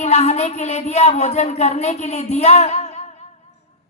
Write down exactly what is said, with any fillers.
नहाने के लिए दिया, भोजन करने के लिए दिया,